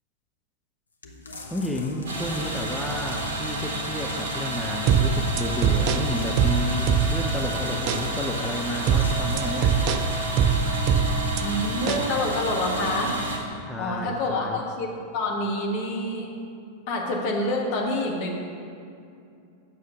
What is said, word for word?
น้องหญิงช่วงนี้แบบว่าพี่เครียดๆกับเรื่องงานรู้สึกเบื่อๆน้องหญิงแบบมีเรื่องตลกตลกหรือตลกอะไรมาเล่าให้ฟังบ้างไหมเนี่ยเรื่องตลกตลกเหรอคะใช่อ๋อถ้าเกิดว่าให้คิดตอนนี้นี่อาจจะเป็นเรื่องตอนที่หญิงเด็ก